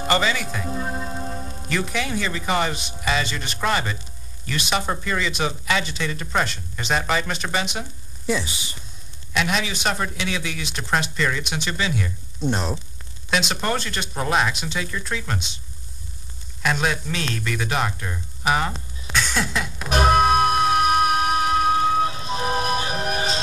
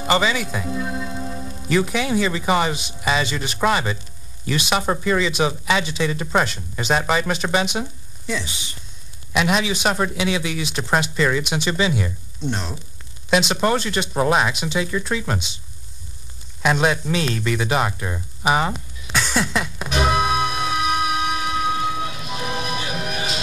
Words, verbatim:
of anything. You came here because, as you describe it, you suffer periods of agitated depression. Is that right, Mister Benson? Yes. And have you suffered any of these depressed periods since you've been here? No. Then suppose you just relax and take your treatments. And let me be the doctor, huh?